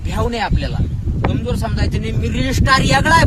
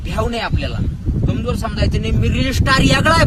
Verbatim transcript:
भ्याव नाही आपल्याला. कमजोर समजायचं नाही. मिरगिल स्टार यागळा